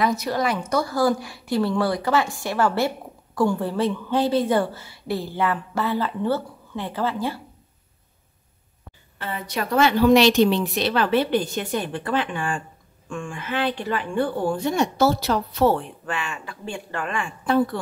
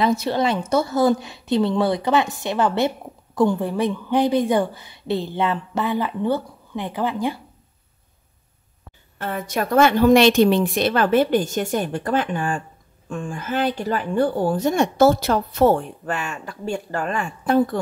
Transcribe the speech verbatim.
đang chữa lành tốt hơn thì mình mời các bạn sẽ vào bếp cùng với mình ngay bây giờ để làm ba loại nước này các bạn nhé. À, chào các bạn, hôm nay thì mình sẽ vào bếp để chia sẻ với các bạn là um, hai cái loại nước uống rất là tốt cho phổi và đặc biệt đó là tăng cường